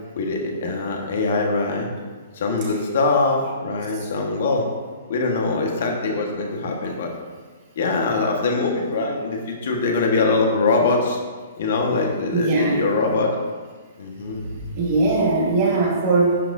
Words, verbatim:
We did uh, A I, right? Some good stuff, right? Some, well, we don't know exactly what's going to happen, but yeah, I love the movie, right? In the future, they're going to be a lot of robots, you know, like the, the, Yeah. the robot. Hmm. Yeah, yeah. For